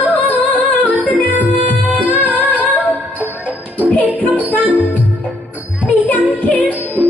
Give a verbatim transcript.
ผิดคำสั่งไม่ยังคิด